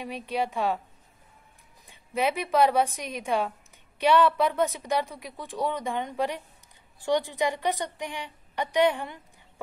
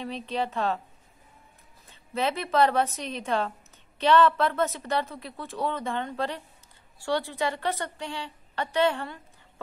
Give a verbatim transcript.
में किया था, वह भी पारभासी ही था। क्या आप पारभासी पदार्थों के कुछ और उदाहरण पर सोच विचार कर सकते हैं? अतः हम